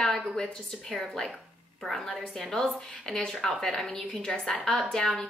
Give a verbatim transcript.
bag with just a pair of like brown leather sandals, and there's your outfit. I mean, you can dress that up, down, you